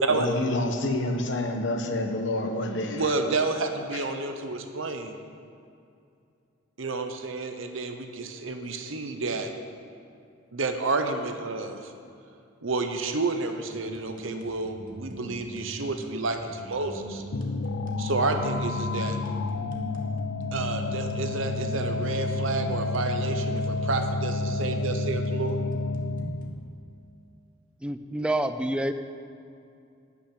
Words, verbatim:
That well, would, you don't see him saying, thus said the Lord, what then? Well, that would have to be on them to explain. You know what I'm saying? And then we can and we see that that argument of, well, Yeshua never said it. Okay, well, we believe Yeshua to be likened to Moses. So our thing is, is that uh, is that is that a red flag or a violation if a prophet doesn't say, thus saith the Lord? No, B A.